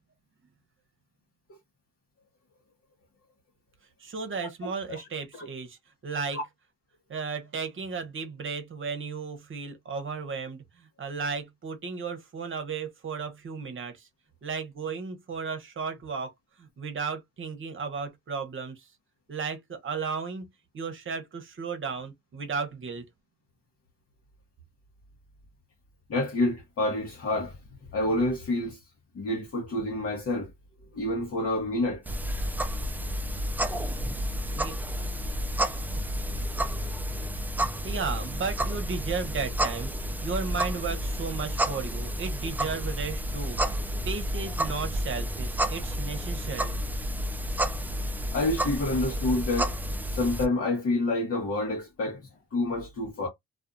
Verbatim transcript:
So the small steps is like uh, taking a deep breath when you feel overwhelmed, uh, like putting your phone away for a few minutes, like going for a short walk without thinking about problems, like allowing yourself to slow down without guilt. That's guilt part, it's hard. I always feel guilt for choosing myself, even for a minute. Ye- Yeah, but you deserve that time. Your mind works so much for you. It deserves rest too. Peace is not selfish, it's necessary. I wish people understood that sometimes I feel like the world expects too much too far.